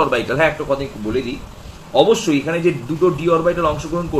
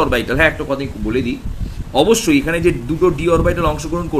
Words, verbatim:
Orbital. হ্যাঁ, একটা কথা বলে দিই, অবশ্যই এখানে যে দুটো ডি অরবিটাল অংশগ্রহণ